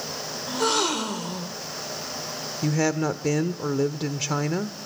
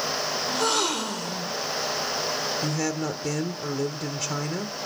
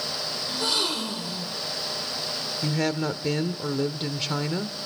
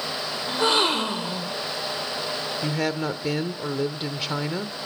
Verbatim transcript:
You have not been or lived in China?